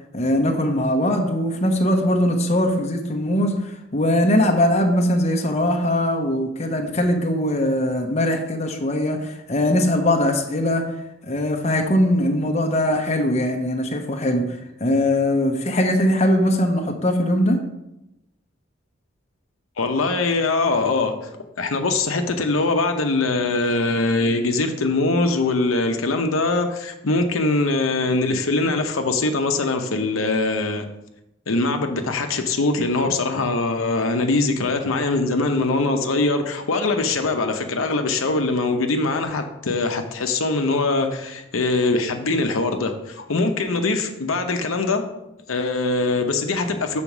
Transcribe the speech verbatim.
آه، ناكل مع بعض، وفي نفس الوقت برضه نتصور في جزيرة الموز، ونلعب ألعاب مثلا زي صراحة وكده، نخلي الجو آه، مرح كده شوية. آه، نسأل بعض أسئلة. آه، فهيكون الموضوع ده حلو، يعني أنا شايفه حلو. آه، في حاجة تاني حابب مثلا نحطها في اليوم ده؟ والله اه اه احنا بص حتة اللي هو بعد ال- جزيرة الموز والكلام ده، ممكن آه، نلف لنا لفة بسيطة مثلا في ال- المعبد بتاع حتشبسوت، لان هو بصراحة انا ليه ذكريات معايا من زمان من وانا صغير. واغلب الشباب على فكرة، اغلب الشباب اللي موجودين معانا هت هتحسهم ان هو آه، حابين الحوار ده. وممكن نضيف بعد الكلام ده، آه، بس دي هتبقى في